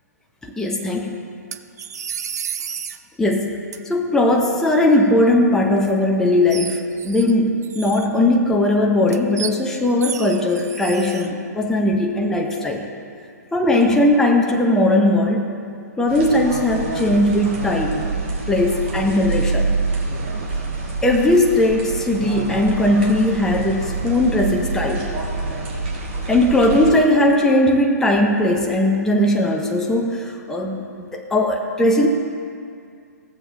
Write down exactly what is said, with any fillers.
Yes, thank you. Yes, so clothes are an important part of our daily life. They not only cover our body but also show our culture, tradition, personality, and lifestyle. From ancient times to the modern world, clothing styles have changed with time, place, and generation. Every state, city, and country has its own dressing style, and clothing style have changed with time, place, and generation also. So, uh, our dressing